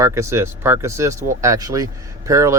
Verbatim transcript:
Park assist. Park assist will actually parallel